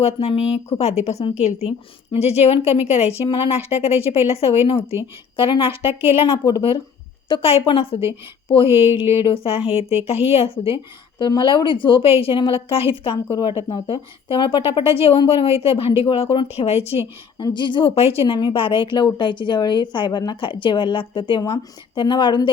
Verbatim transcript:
सुरुवात ना मी खूप आधीपासून केली ती, म्हणजे जेवण कमी करायची. मला नाश्ता करायची पहिला सवय नव्हती, कारण नाश्ता केला ना पोटभर तो काय पण असू दे, पोहे इडली डोसा हे ते काहीही असू दे, तर मला एवढी झोप यायची आणि मला काहीच काम करू वाटत नव्हतं. त्यामुळे पटापटा जेवण बनवायचं, भांडी गोळा करून ठेवायची आणि जी झोपायची ना मी बारा एकला उठायची. ज्यावेळी साहेबांना खा जेवायला लागतं तेव्हा त्यांना वाढून